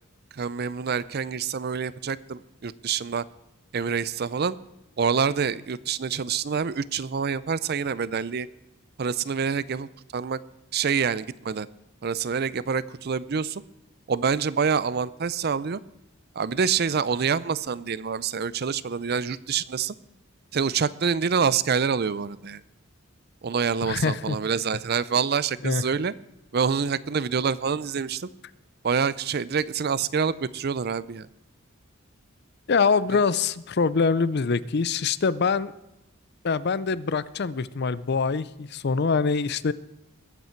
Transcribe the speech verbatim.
Kanka memnun erken girsem öyle yapacaktım. Yurt dışında Emirates'ta falan. Oralarda yurt dışında çalıştığında abi üç yıl falan yaparsan yine bedelli parasını vererek yapıp kurtarmak şey yani gitmeden parasını vererek yaparak kurtulabiliyorsun. O bence bayağı avantaj sağlıyor. Abi bir de şey zaten onu yapmasan diyelim abi sen öyle çalışmadan yani yurt dışındasın. Sen uçaktan indiğin an askerler alıyor bu arada yani. Onu ayarlamasan falan bile zaten. Abi vallahi şakası öyle. Ben onun hakkında videolar falan izlemiştim. Bayağı şey direkt seni askere alıp götürüyorlar abi ya. Ya o Evet. biraz problemli bizdeki iş. İşte ben ya ben de bırakacağım büyük ihtimal bu ay sonu. Hani işte